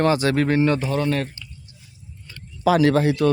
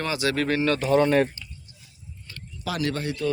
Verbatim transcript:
মাঝে বিভিন্ন ধরনের পানিবাহিত